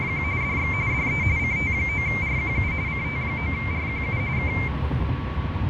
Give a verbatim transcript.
(no speech)